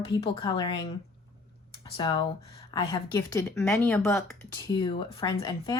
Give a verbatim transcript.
people coloring. So I have gifted many a book to friends and family.